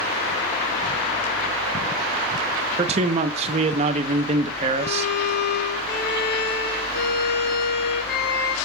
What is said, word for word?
For two months, we had not even been to Paris.